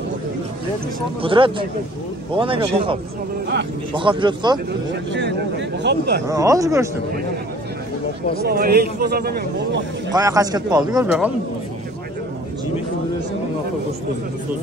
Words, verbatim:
Qudrat, bo'g'onaga boqib. Boqib yuribdi-ku? Boqibdi. Ha, hozir ko'rishdim. Ilk bozordan men bo'lmoq. Qo'ya qach ketib qoldi, ko'rmay qoldim.